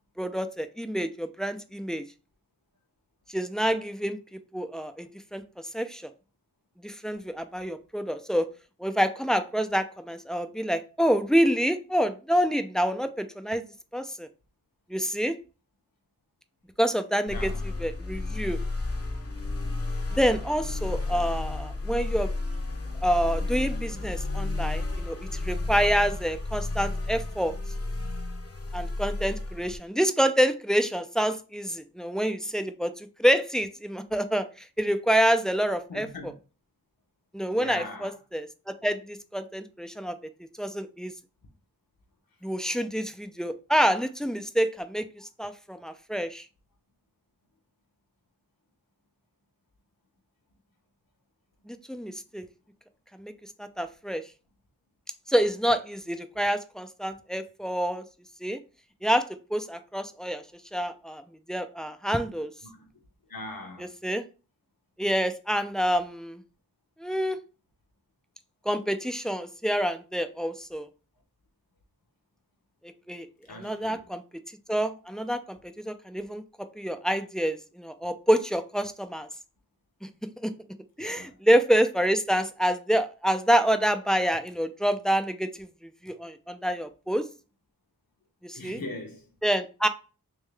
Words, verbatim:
product uh, image, your brand image. She's now giving people uh, a different perception, different view about your product. So if I come across that comments, I'll be like, oh, really? Oh, no need. I will not patronize this person. You see, because of that negative uh, review. Then also, uh, when you're uh, doing business online, you know, it requires a constant effort and content creation. This content creation sounds easy, you know, when you said it, but to create it, it mu- it requires a lot of effort. You know, when I Yeah. first uh, started this content creation of it, it wasn't easy. You will shoot this video. Ah, little mistake can make you start from afresh. Little mistake you ca- can make you start afresh. So it's not easy. It requires constant effort. You see, you have to post across all your social uh, media uh, handles. You Yeah. see, yes, and um, mm, competitions here and there also. A- a- That's Another true. competitor, another competitor can even copy your ideas, you know, or poach your customers. Let's first, for instance, as the as that other buyer, you know, drop that negative review on under your post. You see, Yes. then